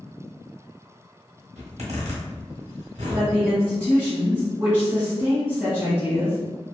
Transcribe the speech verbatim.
But the institutions which sustain such ideas